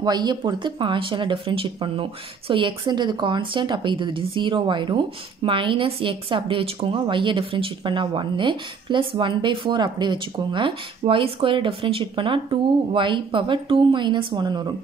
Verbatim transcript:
y பொறுத்து பார்ஷியலாக differentiate பண்ணணும். So எக்ஸ்ன்றது constant, அப்போ இது ஜீரோ ஆகிடும். மைனஸ் எக்ஸ் அப்படியே வச்சுக்கோங்க, ஒய்யை டிஃப்ரென்ஷியேட் பண்ணால் ஒன்று ப்ளஸ் ஒன் பை ஃபோர் அப்படியே வச்சுக்கோங்க. ஒய் ஸ்கொயரை டிஃப்ரென்ஷியேட் பண்ணால் two Y power two minus ஒன்னு வரும்.